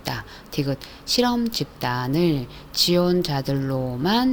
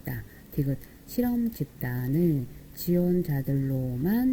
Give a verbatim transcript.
디귿 실험 집단을 지원자들로만